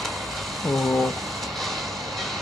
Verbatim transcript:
Oh.